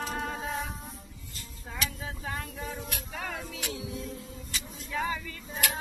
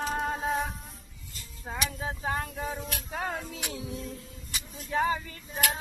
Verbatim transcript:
सांग सांग रोज मी तुझ्या विठ्ठला